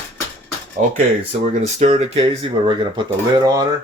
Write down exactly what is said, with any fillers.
Okay, so we're going to stir the Casey, but we're going to put the lid on her.